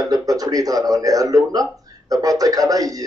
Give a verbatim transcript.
ያለበት ሁኔታ ነው ያለውና በአጠቃላይ